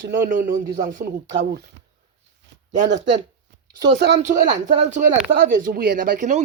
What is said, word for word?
no no no ngizwa ngifuna ukucabula. You understand? So sakamthukelani sakalithukelani sakaveza ubuyena bakhe